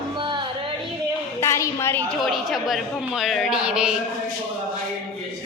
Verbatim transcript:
તારી મારી જોડી જબર ભમરડી રે.